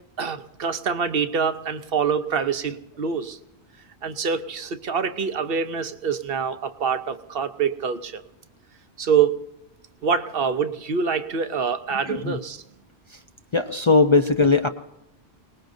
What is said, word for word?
customer data and follow privacy laws. And so security awareness is now a part of corporate culture. So, what uh, would you like to uh, add on this? Yeah, so basically